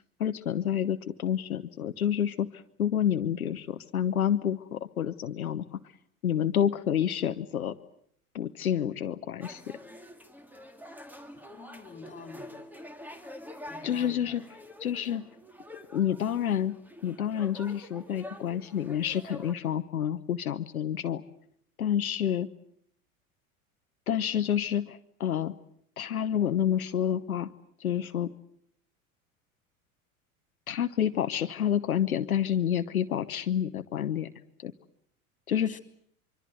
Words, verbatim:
会存在一个主动选择，就是说，如果你们比如说三观不合或者怎么样的话，你们都可以选择不进入这个关系。就是就是就是你当然你当然就是说在一个关系里面是肯定双方要互相尊重，但是但是就是呃，他如果那么说的话，就是说他可以保持他的观点，但是你也可以保持你的观点，对吧？就是